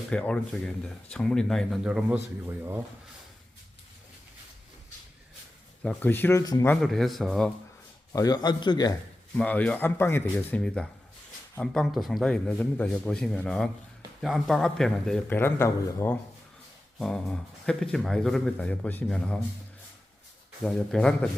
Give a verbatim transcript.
옆에 오른쪽에 이제 창문이 나 있는 이런 모습이고요. 자, 거실을 중간으로 해서 어, 요 안쪽에 뭐, 요 안방이 되겠습니다. 안방도 상당히 넓습니다. 여기 보시면은 요 안방 앞에는 이제 베란다고요. 어, 햇빛이 많이 들어옵니다. 여기 보시면은 자, 요 베란다입니다.